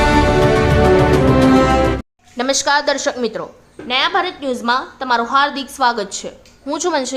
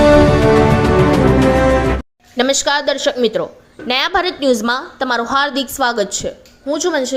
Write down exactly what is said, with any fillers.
નમસ્કાર દર્શક મિત્રો, નયા ભારત ન્યૂઝમાં તમારું હાર્દિક સ્વાગત છે. હું છું મનસુખ.